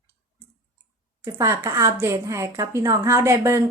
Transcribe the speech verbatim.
จะฝากก็อัปเดตให้กับพี่น้องเฮาได้เบิ่ง